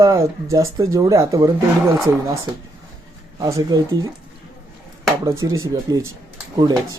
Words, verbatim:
जास्त जेवढे आतापर्यंत तेवढी त्याला चवीन असं असं काही ती पापडाची रेसिपी आपली याची कुरड्याची.